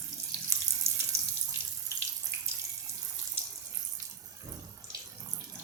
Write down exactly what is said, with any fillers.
(no speech)